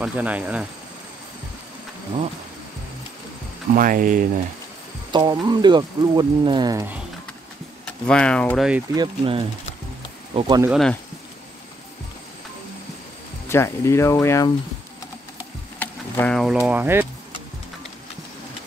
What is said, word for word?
con trên này nữa này. Đó. Mày này, tóm được luôn này. Vào đây tiếp này. Có con nữa này. Chạy đi đâu em. Vào lò hết.